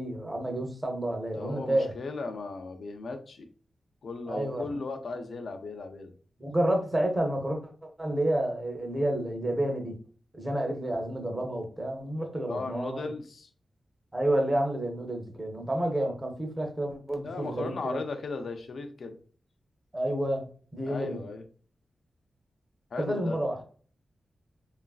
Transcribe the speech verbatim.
عندك جوز الصعب عليا ده هو ده. مشكلة ما بيهمتش، كل ايوه، كل وقت عايز يلعب يلعب يلعب. وجربت ساعتها المكرونه اللي هي اللي هي الياباني دي، جانا قالت لي عايزين نجربها وبتاع، رحت اه جربناها. النودلز. ايوه اللي هي عامله زي النودلز كده، كانت طعمها جامد، كان في فراخ كده برضه، لا صوص غريب مكرونة كده. عريضة كده زي الشريط كده. ايوه دي هي دي، ايوه ايوه، كانت حلو لازم ده. مره واحده.